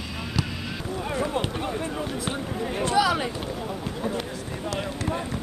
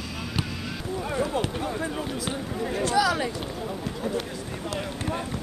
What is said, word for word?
Charlie.